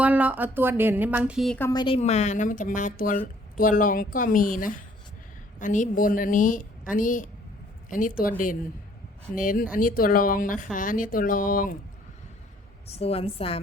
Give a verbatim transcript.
ตัวเราตัวเด่นนี่บางทีก็ไม่ได้มานะมันจะมาตัวตัวรองก็มีนะอันนี้บนอันนี้อันนี้อันนี้ตัวเด่นเน้นอันนี้ตัวรองนะคะอันนี้ตัวรองส่วนสาม